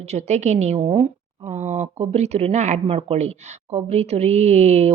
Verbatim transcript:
ಜೊತೆಗೆ ನೀವು ಕೊಬ್ಬರಿ ತುರಿನ ಆ್ಯಡ್ ಮಾಡ್ಕೊಳ್ಳಿ. ಕೊಬ್ಬರಿ ತುರಿ